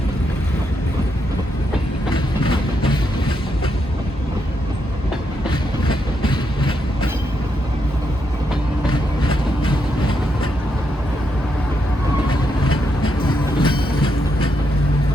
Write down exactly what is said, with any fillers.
(no speech)